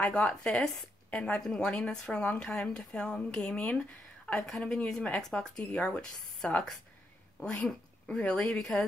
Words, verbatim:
I got this, and I've been wanting this for a long time to film gaming. I've kind of been using my Xbox D V R, which sucks, like, really, because